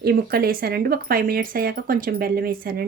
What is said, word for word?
ఈ ముక్కలు వేసానండి. ఒక ఫైవ్ మినిట్స్ అయ్యాక కొంచెం బెల్లం వేసానండి.